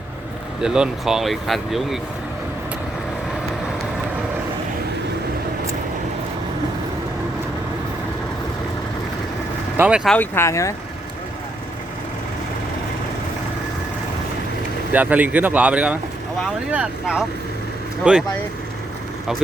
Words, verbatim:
จะล่นคลองอีกคันยุ่งอีกต้องไปเข้าอีกทางใช่ไหมเดี๋ยวสลิงขึ้นนอกล้อไปเลยกันไหมเอาวางไว้นี่แหละเสาเฮ้ย